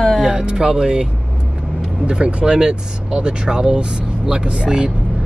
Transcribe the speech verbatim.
Um, yeah, it's probably different climates, all the travels, lack of yeah. sleep.